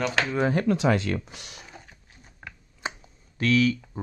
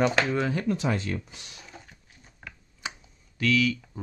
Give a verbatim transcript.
enough to uh, hypnotize you. The